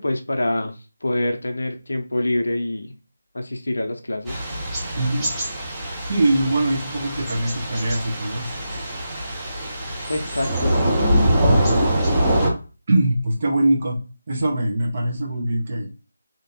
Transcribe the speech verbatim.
pues para poder tener tiempo libre y asistir a las clases. Ujú. Sí, igualmente un poquito también tus tareas Exacto. y todo. Pues qué bueno, Nico. Eso me, me parece muy bien que,